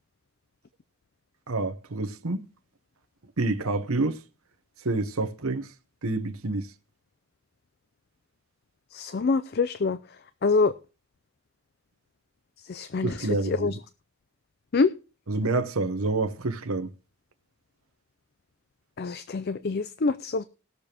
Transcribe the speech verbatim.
A. Touristen. B. Cabrios. C. Softdrinks. D. Bikinis. Sommerfrischler. Also, ich meine, das wird sich Frischler, also. also. Hm? Also Mehrzahl, Sommerfrischler. Also ich denke, am ehesten macht es auch